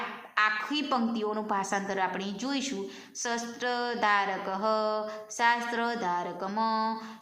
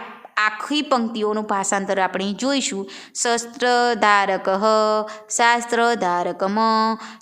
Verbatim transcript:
આખી પંક્તિઓનું ભાષાંતર આપણે જોઈશું. શસ્ત્ર ધારક શાસ્ત્ર ધારકમ